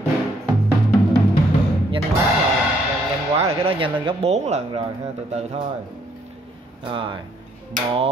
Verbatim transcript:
Nhanh quá rồi, nhanh, nhanh quá rồi, cái đó nhanh lên gấp bốn lần rồi ha, từ từ thôi. Rồi, một